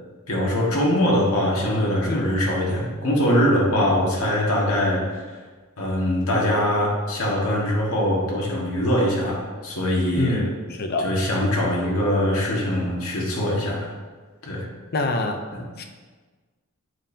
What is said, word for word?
比方说周末的话，相对来说人少一点。工作日的话，我猜大概，嗯，大家下了班之后都想娱乐一下，所以嗯，是的。就想找一个事情去做一下。对。那